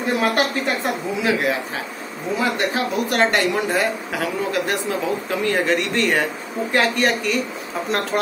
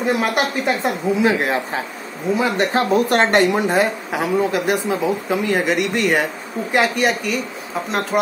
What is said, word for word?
माता पिता के साथ घूमने गया था, घूमा, देखा बहुत सारा डायमंड है, हम लोगों के देश में बहुत कमी है, गरीबी है। वो क्या किया कि अपना थोड़ा